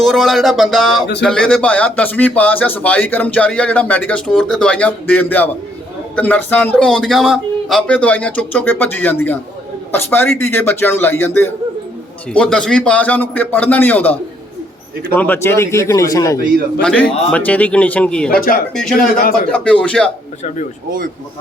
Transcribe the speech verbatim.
Store ਵਾਲਾ ਜਿਹੜਾ ਬੰਦਾ ਗੱਲੇ ਦੇ ਭਾਇਆ ਦਸਵੀਂ ਪਾਸ ਆ, ਸਫਾਈ ਕਰਮਚਾਰੀ ਆ, ਜਿਹੜਾ ਮੈਡੀਕਲ ਸਟੋਰ ਤੇ ਦਵਾਈਆਂ ਦੇਣ ਦਿਆ ਵਾ ਤੇ ਨਰਸਾਂ ਅੰਦਰੋਂ ਆਉਂਦੀਆਂ ਵਾ ਆਪੇ ਦਵਾਈਆਂ ਚੁੱਕ ਚੁੱਕ ਕੇ ਭੱਜੀ ਜਾਂਦੀਆਂ, ਐਕਸਪਾਇਰੀ ਟੀਕੇ ਬੱਚਿਆਂ ਨੂੰ ਲਾਈ ਜਾਂਦੇ ਆ। ਉਹ ਦਸਵੀਂ ਪਾਸ ਆ, ਉਹਨੂੰ ਪੜ੍ਹਨਾ ਨਹੀਂ ਆਉਂਦਾ। ਹੁਣ ਬੱਚੇ ਦੀ ਕੀ ਕੰਡੀਸ਼ਨ ਹੈ ਜੀ? ਹਾਂਜੀ ਬੱਚੇ ਦੀ ਕੰਡੀਸ਼ਨ ਕੀ ਹੈ? ਬੱਚਾ ਕੰਡੀਸ਼ਨ ਹੈ, ਬੱਚਾ ਬੇਹੋਸ਼ ਆ। ਅੱਛਾ ਬੇਹੋਸ਼। ਉਹ ਵੇਖੋ